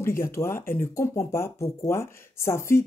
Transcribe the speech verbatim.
obligatoire, elle ne comprend pas pourquoi sa fille